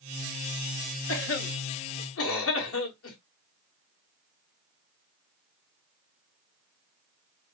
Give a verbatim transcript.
(no speech)